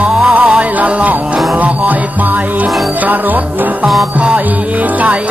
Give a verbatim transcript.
ลอยละล่องลอยไปประรดต่อถอยใจ